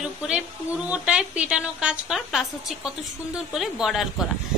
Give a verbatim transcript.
উপরে পুরোটাই পেটানো কাজ করা, প্লাস হচ্ছে কত সুন্দর করে বর্ডার করা।